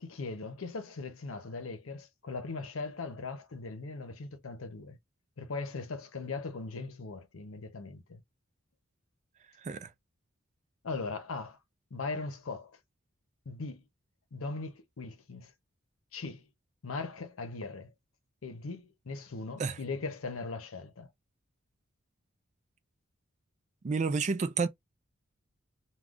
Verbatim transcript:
Ti chiedo, chi è stato selezionato dai Lakers con la prima scelta al draft del millenovecentottantadue, per poi essere stato scambiato con James Worthy immediatamente? Eh, Allora, A. Byron Scott, B. Dominic Wilkins, C. Mark Aguirre e D. Nessuno, i Lakers tennero la scelta. millenovecentottanta